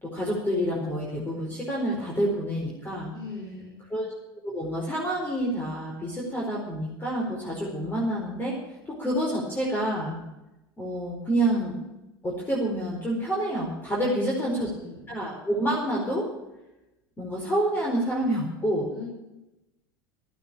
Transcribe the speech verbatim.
또 가족들이랑 거의 대부분 시간을 다들 보내니까 음. 그런 식으로 뭔가 상황이 다 비슷하다 보니까 더 자주 못 만나는데 또 그거 자체가 어 그냥 어떻게 보면 좀 편해요. 다들 비슷한 음. 처지니까 못 만나도 뭔가 서운해하는 사람이 없고 음.